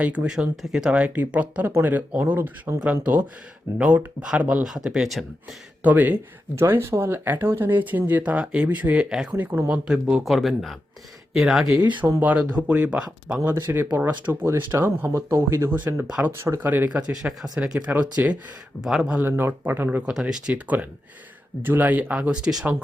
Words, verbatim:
High commission থেকে তারা একটি প্রত্যর্পণের অনুরোধ সংক্রান্ত নোট ভার্বাল হাতে পেয়েছেন। তবে জয়সওয়াল এটাও জানিয়েছেন যে তারা এ বিষয়ে এখনই কোনো মন্তব্য করবেন না। এর আগে সোমবার দুপুরে বাংলাদেশের পররাষ্ট্র উপদেষ্টা মোহাম্মদ তৌহিদ হোসেন ভারত সরকারের কাছে শেখ হাসিনাকে ফেরত চেয়ে ভার্বাল নোট পাঠানোর কথা নিশ্চিত করেন। জুলাই আগস্টে